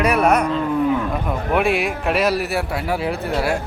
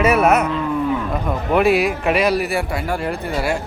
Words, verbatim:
ಕಡೆಯಲ್ಲ ಓಡಿ ಕಡೆಯಲ್ಲಿದೆ ಅಂತ ಅಣ್ಣವ್ರು ಹೇಳ್ತಿದ್ದಾರೆ.